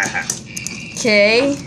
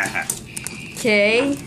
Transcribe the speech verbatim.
Okay.